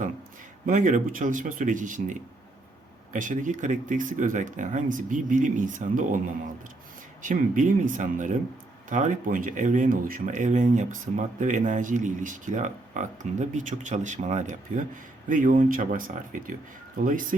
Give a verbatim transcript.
Tamam. Buna göre bu çalışma süreci içinde aşağıdaki karakteristik özelliklerden hangisi bir bilim insanında olmamalıdır? Şimdi bilim insanları tarih boyunca evrenin oluşumu, evrenin yapısı, madde ve enerji ile ilişkili hakkında birçok çalışmalar yapıyor ve yoğun çaba sarf ediyor. Dolayısıyla